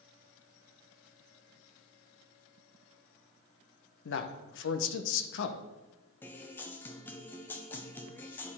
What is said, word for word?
Now, for instance, cuddle.